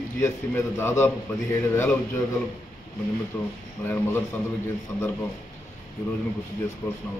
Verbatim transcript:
GST మీద దాదాపు పదిహేడు వేల ఉద్యోగాలు నిమిత్తం మరి ఆయన మొదటి సంతకం చేసిన సందర్భం ఈ రోజున గుర్తు చేసుకోవాల్సిన అవసరం